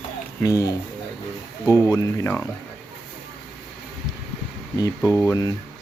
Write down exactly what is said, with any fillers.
มีปูนพี่น้องมีปูน